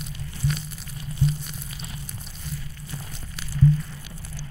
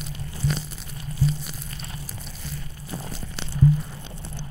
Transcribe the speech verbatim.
(no speech)